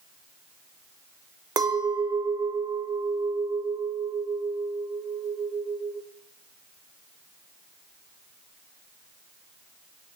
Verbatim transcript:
(no speech)